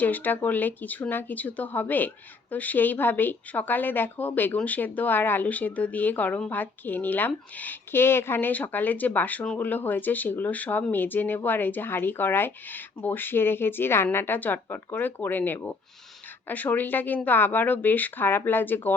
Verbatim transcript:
চেষ্টা করলে কিছু না কিছু তো হবে। তো সেইভাবেই সকালে দেখো বেগুন সেদ্ধ আর আলু সেদ্ধ দিয়ে গরম ভাত খেয়ে নিলাম। খেয়ে এখানে সকালের যে বাসনগুলো হয়েছে সেগুলো সব মেজে নেব, আর এই যে হাঁড়ি কড়াই বসিয়ে রেখেছি, রান্নাটা চটপট করে করে নেব। শরীরটা কিন্তু আবারও বেশ খারাপ লাগছে।